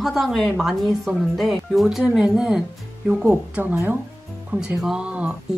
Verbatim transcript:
화장을 많이 했었는데 요즘에는 요거 없잖아요? 그럼 제가 이